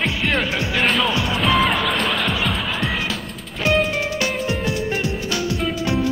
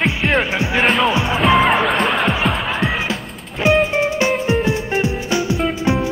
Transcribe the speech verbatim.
Six years and didn't know.